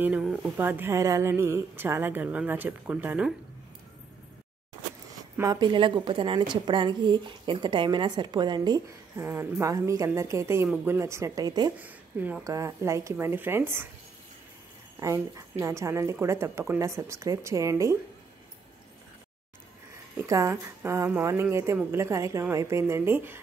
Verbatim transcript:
నేను ఉపాధ్యాయురాలని చాలా గర్వంగా చెప్పుకుంటాను. మా పిల్లల గొప్పతనాన్ని చెప్పడానికి ఎంత టైం అయినా సరిపోదండి. మా మీకు అందరికైతే ఈ ముగ్గులు నచ్చినట్టయితే ఒక లైక్ ఇవ్వండి ఫ్రెండ్స్. అండ్ నా ఛానల్ని కూడా తప్పకుండా సబ్స్క్రైబ్ చేయండి. ఇక మార్నింగ్ అయితే ముగ్గుల కార్యక్రమం అయిపోయిందండి.